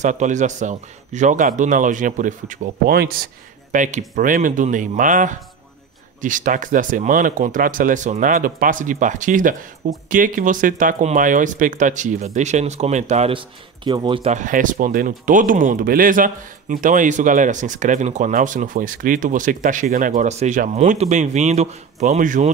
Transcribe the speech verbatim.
atualização. Jogador na lojinha por eFootball Points, Pack Premium do Neymar, destaques da semana, contrato selecionado, passe de partida. O que que você está com maior expectativa? Deixa aí nos comentários que eu vou estar respondendo todo mundo, beleza? Então é isso, galera. Se inscreve no canal se não for inscrito. Você que está chegando agora, seja muito bem-vindo. Vamos junto.